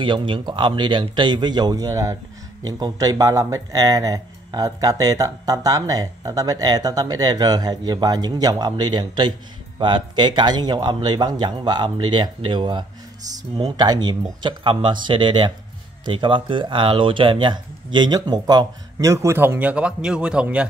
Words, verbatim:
giống những con âm đi đèn tri, ví dụ như là những con tri ba mươi lăm ét e này, à, ca tê tám mươi tám này, tám mươi tám ét e, tám mươi tám ét e rờ và những dòng âm ly đèn tri, và kể cả những dòng âm ly bán dẫn và âm ly đèn đều uh, muốn trải nghiệm một chất âm uh, xê đê đèn thì các bác cứ alo cho em nha. Duy nhất một con như khui thùng nha các bác, như khui thùng nha.